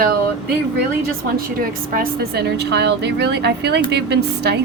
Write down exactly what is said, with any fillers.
So they really just want you to express this inner child. They really, I feel like they've been stifled